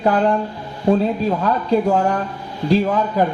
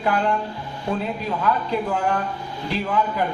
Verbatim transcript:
कारण उन्हें विभाग के द्वारा दीवार कर